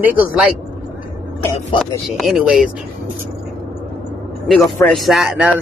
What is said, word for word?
Niggas like that fucking shit. Anyways, nigga fresh shot. Now